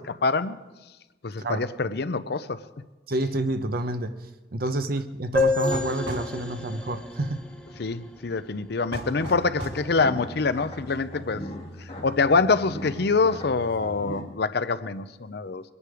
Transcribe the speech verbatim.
escaparan, pues estarías claro. perdiendo cosas. Sí, sí, sí, totalmente. Entonces sí, estamos, estamos de acuerdo que la opción no está mejor. Sí, sí, definitivamente. No importa que se queje la mochila, ¿no? Simplemente pues o te aguantas sus quejidos o la cargas menos, una de dos.